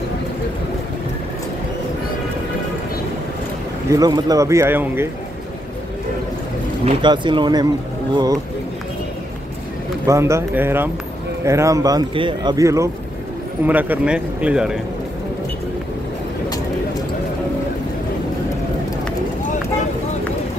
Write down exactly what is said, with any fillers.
ये लोग मतलब अभी आए होंगे, निकासी लोगों ने वो बांधा एहराम एहराम बांध के अभी ये लोग उम्रा करने निकले जा रहे हैं।